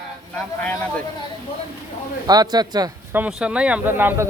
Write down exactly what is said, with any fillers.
আচ্ছা আচ্ছা, সমস্যা নাই, আমরা নামটা